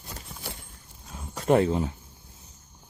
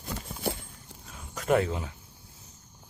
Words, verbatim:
크다 이거는.